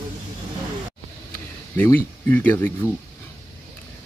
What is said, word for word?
Mais oui, Hugues avec vous.